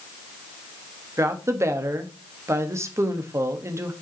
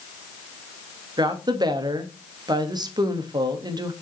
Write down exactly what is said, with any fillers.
Drop the batter by the spoonful into